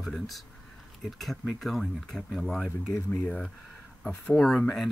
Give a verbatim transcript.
confidence, it kept me going, it kept me alive, and gave me a, a forum and